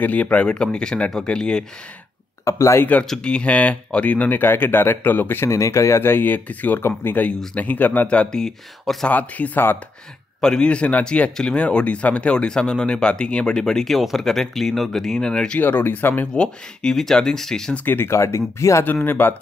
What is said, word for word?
के लिए, private communication network के लिए अप्लाई कर चुकी हैं और इन्होंने कहा कि डायरेक्ट लोकेशन इन्हें किया जाए, ये किसी और कंपनी का यूज़ नहीं करना चाहती। और साथ ही साथ परवीर सिन्हा एक्चुअली में ओडिशा में थे, ओडिशा में उन्होंने बातें की हैं बड़ी बड़ी के ऑफर कर रहे हैं क्लीन और ग्रीन एनर्जी, और ओडिशा में वो ईवी चार्जिंग स्टेशंस के रिगार्डिंग भी आज उन्होंने बात